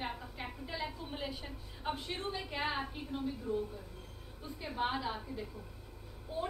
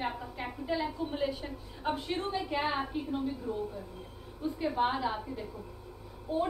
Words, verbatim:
आपका capital accumulation. अब शुरू में क्या है, आपकी इकोनॉमी ग्रो कर रही है, उसके बाद आपकी देखो और